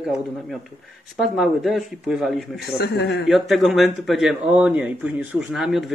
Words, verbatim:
do namiotu. Spadł mały deszcz i pływaliśmy w środku. I od tego momentu powiedziałem, o nie, i później służ namiot